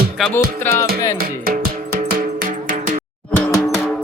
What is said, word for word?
ਕਬੂਤਰਾਂ ਭੈਣ ਜੀ।